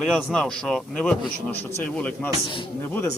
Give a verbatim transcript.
Я знав, що не виключено, що цей вулик нас не буде